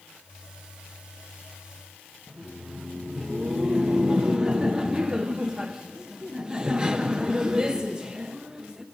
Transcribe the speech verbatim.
This is